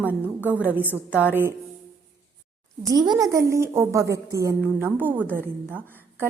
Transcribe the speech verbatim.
ನಮ್ಮನ್ನು ಗೌರವಿಸುತ್ತಾರೆ. ಜೀವನದಲ್ಲಿ ಒಬ್ಬ ವ್ಯಕ್ತಿಯನ್ನು ನಂಬುವುದರಿಂದ